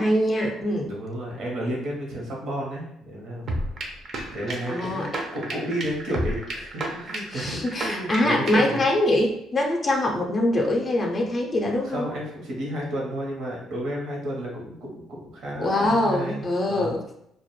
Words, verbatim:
Hay nha, ừm. Đúng, đúng rồi, em có liên kết với trường Sorbonne đấy, thế là thế là em cũng À. cũng cũng đi đến, kiểu, cái cái À, mấy trường trường. tháng nhỉ? Nó nó cho học một năm rưỡi hay là mấy tháng gì đó, đúng Không, hông? em cũng chỉ đi hai tuần thôi, nhưng mà đối với em hai tuần là cũng cũng cũng khá là là Wow! ấy. Vâng. Ừ.